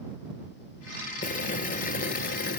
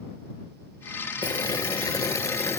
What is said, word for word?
(no speech)